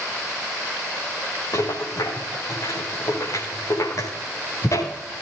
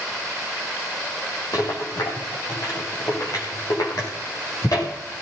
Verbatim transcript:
(no speech)